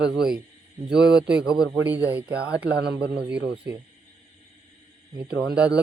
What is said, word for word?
હોય જોયો તો ખબર પડી જાય કે આટલા નંબરનો ઝીરો છે મિત્રો. અંદાજ